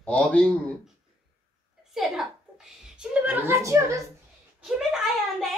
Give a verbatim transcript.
Abin mi? Serap. Şimdi böyle kaçıyoruz. Kimin ayağında